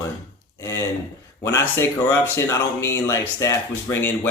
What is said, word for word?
And when I say corruption, I don't mean like staff was bringing